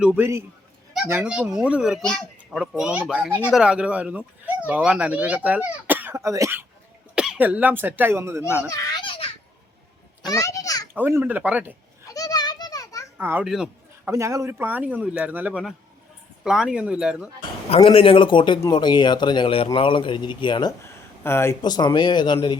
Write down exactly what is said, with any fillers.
ഉപരി ഞങ്ങൾക്ക് മൂന്ന് പേർക്കും അവിടെ പോകണമെന്ന് ഭയങ്കര ആഗ്രഹമായിരുന്നു. ഭഗവാന്റെ അനുഗ്രഹത്താൽ അതെ എല്ലാം സെറ്റായി വന്നത് എന്നാണ്. ഞങ്ങൾ അവനും വേണ്ടല്ലേ പറയട്ടെ, ആ അവിടെ ഇരുന്നു. അപ്പം ഞങ്ങൾ ഒരു പ്ലാനിങ് ഒന്നും ഇല്ലായിരുന്നു, അല്ലേ പോന്നെ, പ്ലാനിങ് ഒന്നും ഇല്ലായിരുന്നു. അങ്ങനെ ഞങ്ങൾ കോട്ടയത്ത് നിന്ന് തുടങ്ങിയ യാത്ര ഞങ്ങൾ എറണാകുളം കഴിഞ്ഞിരിക്കുകയാണ്. ഇപ്പോൾ സമയം ഏതാണ്ട് എനിക്ക്